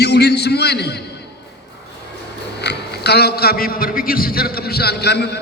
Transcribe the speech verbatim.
Diulin semua ini. Kalau kami berpikir secara kemanusiaan, kami